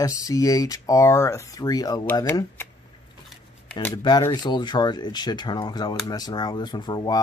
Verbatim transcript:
S C H R three eleven. And if the battery's still to charge, it should turn on because I was messing around with this one for a while.